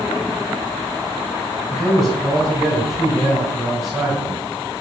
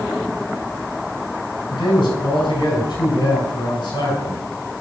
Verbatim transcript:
It was altogether too bad for one sidewalk.